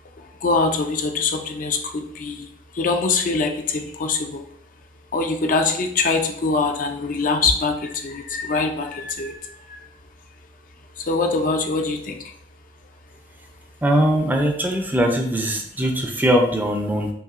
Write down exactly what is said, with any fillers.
go out of it or do something else could be, could almost feel like it's impossible. Or you could actually try to go out and relapse back into it, right back into it. So, what about you? What do you think? Um, I actually feel as if it's due to fear of the unknown.